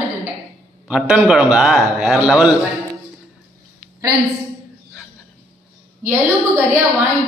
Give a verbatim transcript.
Mutton குழம்பா வேற level friends. எலும்பு கறியா வாங்கி